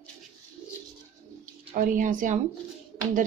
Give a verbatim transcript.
और यहाँ से हम अंदर